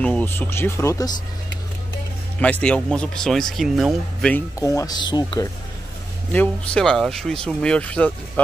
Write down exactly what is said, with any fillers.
no suco de frutas, mas tem algumas opções que não vêm com açúcar. Eu, sei lá, acho isso meio